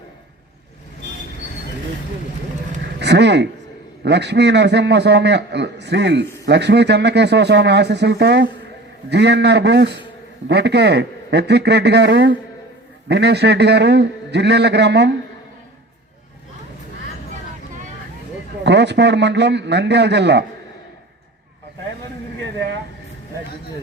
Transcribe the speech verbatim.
శ్రీ లక్ష్మీ నరసింహస్వామి శ్రీ లక్ష్మీ చెన్నకేశవ స్వామి ఆశీస్సులతో జిఎన్ఆర్ బోస్ గొటికే రిత్విక్ రెడ్డి గారు, దినేష్ రెడ్డి గారు, జిల్లెల గ్రామం, కోస్పాడు మండలం, నంద్యాల జిల్లా.